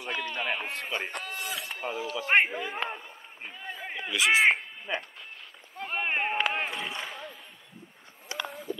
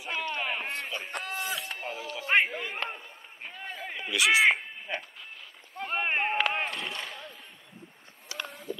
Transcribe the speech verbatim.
だけみんなね、しっかり体を動かしてくれるのは、うん、嬉しいですね。